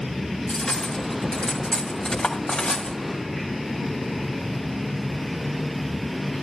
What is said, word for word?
(no speech)